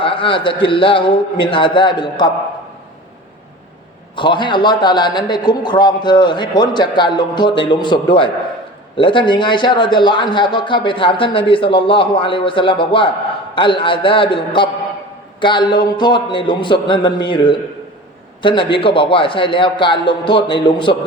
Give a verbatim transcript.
อาซะกิลลาฮุมินอาซาบิลกับรขอให้อัลลอฮฺตะอาลานั้นได้คุ้มครองเธอให้พ้นจากการลงโทษในหลุมศพด้วยและท่านหญิงไอชะฮ์รอฎิยัลลอฮุอันฮาก็เข้าไปถามท่านนบีศ็อลลัลลอฮุอะลัยฮิวะซัลลัมบอกว่าอัลอาซาบิลกับรการลงโทษในหลุมศพนั้นมันมีหรือท่านนบีก็บอกว่าใช่แล้วการลงโทษในหลุมศพ